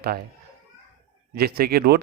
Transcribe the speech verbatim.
है, जिससे कि रोड